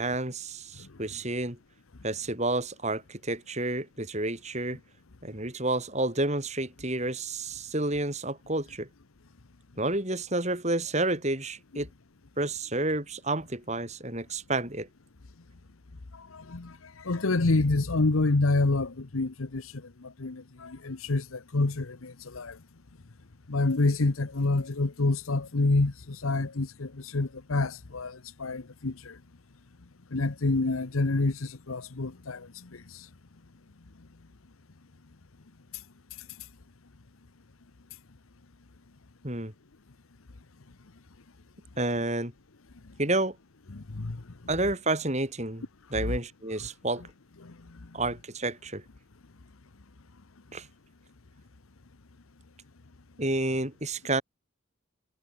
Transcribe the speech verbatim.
dance, cuisine, festivals, architecture, literature, and rituals all demonstrate the resilience of culture. Knowledge does not replace heritage, it preserves, amplifies, and expands it. Ultimately, this ongoing dialogue between tradition and modernity ensures that culture remains alive. By embracing technological tools thoughtfully, societies can preserve the past while inspiring the future, connecting uh, generations across both time and space. Hmm. And you know, another fascinating dimension is folk architecture. In